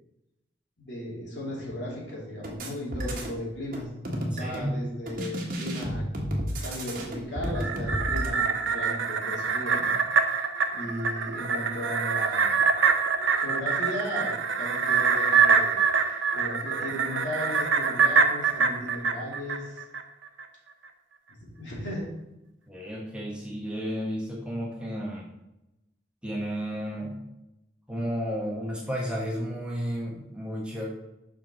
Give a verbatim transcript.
de zonas geográficas, digamos, ¿no? Y todo tipo de climas. Sí. Va desde el clima cálido tropical hasta el clima claramente frío, ¿no? Y en cuanto a la geografía, también tiene montañas, tiene lagos, también tiene mares. Eh, ok, sí, yo había visto como que mm, tiene como unos paisajes muy, muy chéveres.